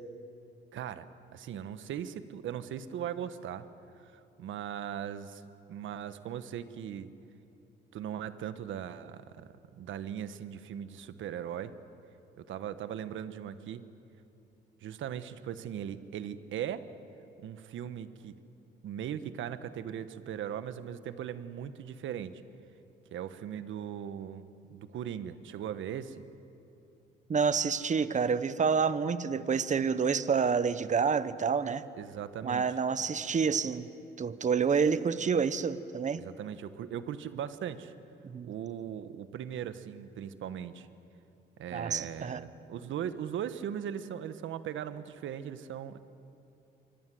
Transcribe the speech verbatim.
Cara, assim, eu não sei se tu, eu não sei se tu vai gostar, mas, mas como eu sei que tu não é tanto da, da linha assim de filme de super-herói, eu tava, tava lembrando de uma aqui, justamente tipo assim, ele, ele é um filme que meio que cai na categoria de super-herói, mas ao mesmo tempo ele é muito diferente, que é o filme do, do Coringa. Chegou a ver esse? Não assisti, cara. Eu vi falar muito. Depois teve o dois com a Lady Gaga e tal, né? Mas Exatamente. não assisti, assim. Tu, tu olhou ele e curtiu, é isso também? Exatamente, eu, cur- eu curti bastante. Uhum. O, o primeiro, assim, principalmente. Ah, sim. Aham. É, os dois, os dois filmes, eles são, eles são uma pegada muito diferente, eles são